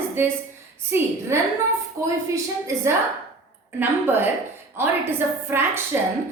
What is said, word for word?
is this? See, runoff coefficient is a number or it is a fraction